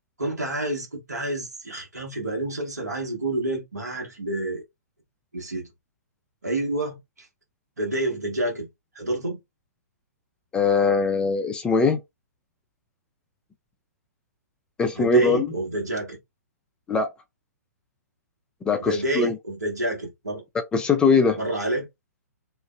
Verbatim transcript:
كنت عايز كنت عايز يا اخي، كان في بالي مسلسل عايز اقوله ليك، ما عارف ليه نسيته. ايوه، ذا داي اوف ذا جاكيت، حضرته؟ آه اسمه ايه؟ ذا اسمه ايه داي بقول؟ اوف ذا جاكيت. لا، ده ذا قصته داي ايه؟ اوف ذا جاكيت. مر ده قصته ايه ده؟ مر عليه.